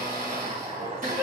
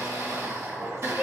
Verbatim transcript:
(no speech)